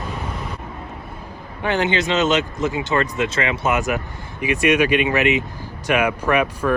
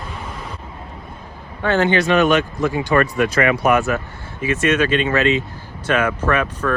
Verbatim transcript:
All right, and then here's another look looking towards the tram plaza. You can see that they're getting ready to prep for